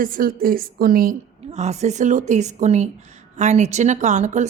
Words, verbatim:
ఆశీస్సులు తీసుకుని ఆశీస్సులు తీసుకుని ఆయన ఇచ్చిన కానుకలు